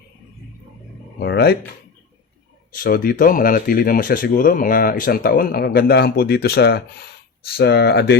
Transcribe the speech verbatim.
Alright. So dito, mananatili naman siya siguro mga isang taon. Ang kagandahan po dito sa sa adhesion